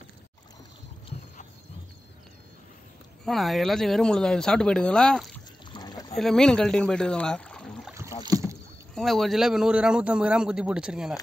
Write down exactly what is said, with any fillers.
ஆண்ணா எல்லாத்தையும் வெறும் முழுதா சாப்பிட்டு போயிடுதுங்களா இல்லை மீன் கழட்டின்னு போயிட்டுதுங்களா? ஒரு ஜிலேபி நூறு கிராம் நூற்றம்பது கிராம் குத்தி போட்டு வச்சுருக்கீங்களா?